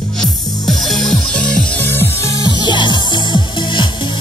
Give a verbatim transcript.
(no speech)